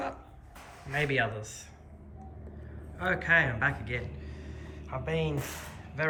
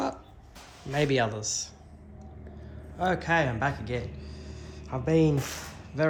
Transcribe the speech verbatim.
but maybe others. Okay, I'm back again. I've been very